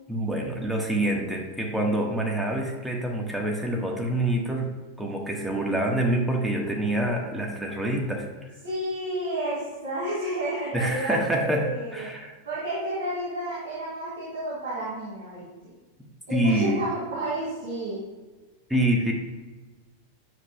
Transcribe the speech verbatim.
Bueno, lo siguiente, que cuando manejaba bicicleta muchas veces los otros niñitos como que se burlaban de mí porque yo tenía las tres rueditas. Sí, sí, sí.